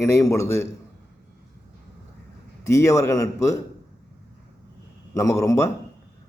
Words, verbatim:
இணையும் பொழுது தீயவர்கள் நட்பு நமக்கு ரொம்ப